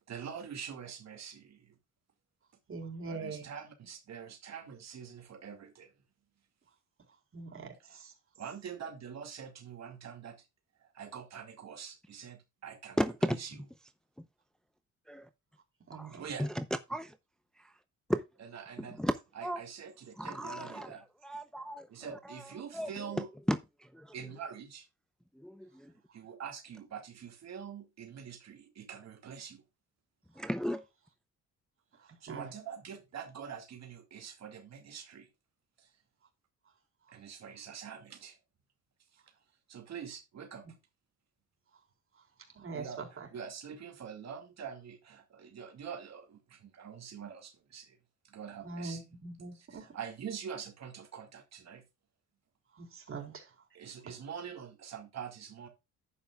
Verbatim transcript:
The Lord will show us mercy. Amen. There's time, there's time and season for everything. Yes. One thing that the Lord said to me one time that I got panic was, He said, I can replace you. Oh yeah. And, and then I, I said to the king the other day that, He said, if you fail in marriage, He will ask you, but if you fail in ministry, He can replace you. So whatever gift that God has given you is for the ministry. And it's for His assignment. So please, wake up. Yes, you, are, you are sleeping for a long time. You, you, you, I won't see what I was going to say. God have mercy. I use you as a point of contact tonight. It's not. It's, it's morning on some parts. It's morning.